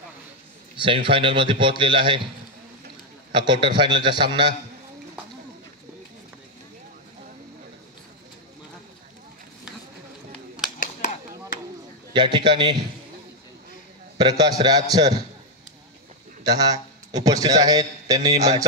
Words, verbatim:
Semifinal मध्ये पोहोचलेला आहे। हा क्वार्टर फायनलचा सामना या ठिकाणी प्रकाश राज सर दहा उपस्थित आहेत। त्यांनी